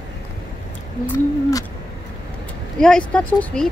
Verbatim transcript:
Mm. Yeah, it's not so sweet.